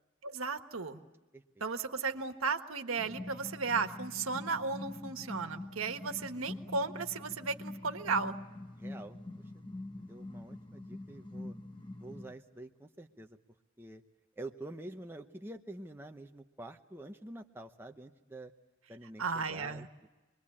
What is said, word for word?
Exato. Então Perfeito. você consegue montar a tua ideia ali para você ver, ah, funciona ou não funciona, porque aí você nem compra se você vê que não ficou legal. Real. Poxa, me deu uma ótima dica e vou vou usar isso daí com certeza, porque eu tô mesmo, né, eu queria terminar mesmo o quarto antes do Natal, sabe, antes da da neném Ah, chegar, é. enfim.